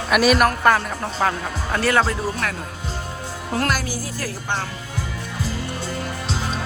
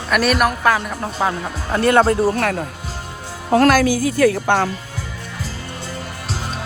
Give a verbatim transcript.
อันนี้น้องปาล์มนะครับน้องปาล์มนะครับอันนี้เราไปดูข้างในหน่อยเพราะข้างในมีที่เที่ยวอีกกับปาล์ม